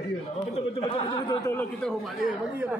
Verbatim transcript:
Betul betul betul betul betul kita hormat dia. Bagi apa